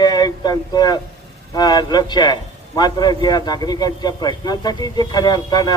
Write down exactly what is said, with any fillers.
आयुक्तांचं लक्ष आहे. मात्र ज्या नागरिकांच्या प्रश्नांसाठी जे खऱ्या अर्थानं